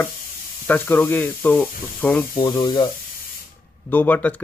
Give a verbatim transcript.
touch करोगे तो song pause होएगा, दो बार टच